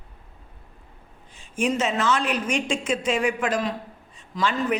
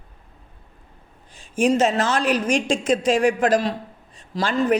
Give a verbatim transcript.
இந்த நாளில் வீட்டுக்கு தேவைப்படும் மண்